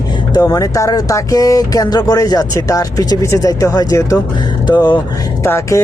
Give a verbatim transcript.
তো মানে তার তাকে কেন্দ্র করেই যাচ্ছি, তার পিছে পিছে যাইতে হয় যেহেতু, তো তাকে